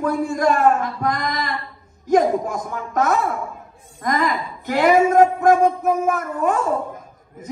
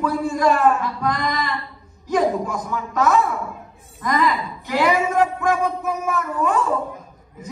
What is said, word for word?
Moinira apa ఎందుకోసం అంట కేంద్ర ప్రభుత్వం వారు